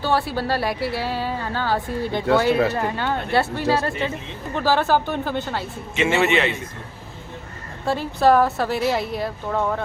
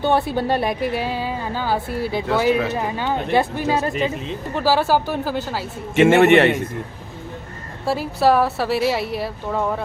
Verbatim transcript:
तो ਅਸੀਂ ਬੰਦਾ ਲੈ ਕੇ ਗਏ ਹੈ ਨਾ, ਅਸੀਂ ਡੈਡ ਬॉय ਹੈ ਨਾ ਜਸਟ ਬੀਨ ਅਰੈਸਟਡ। ਗੁਰਦੁਆਰਾ ਸਾਹਿਬ ਤੋਂ ਇਨਫੋਰਮੇਸ਼ਨ ਆਈ ਸੀ। ਕਿੰਨੇ ਵਜੇ ਆਈ ਸੀ? करीब सवेरे आई है, थोड़ा और